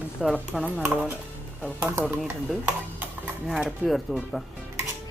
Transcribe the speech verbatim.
തിളക്കണം, നല്ലപോലെ തിളക്കാൻ തുടങ്ങിയിട്ടുണ്ട്. ഇനി അരപ്പ് ചേർത്ത് കൊടുക്കാം.